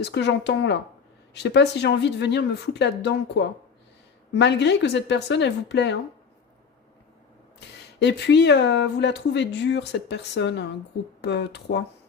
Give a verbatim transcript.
C'est ce que j'entends là. Je sais pas si j'ai envie de venir me foutre là-dedans, quoi. Malgré que cette personne, elle vous plaît, hein. Et puis, euh, vous la trouvez dure, cette personne, hein, groupe euh, trois.